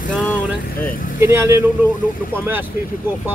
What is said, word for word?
Então, né? É. Que nem ali no, no, no comércio que ficou